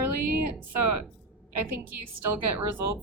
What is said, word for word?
early, so I think you still get results